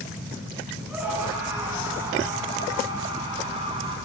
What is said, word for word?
(no speech)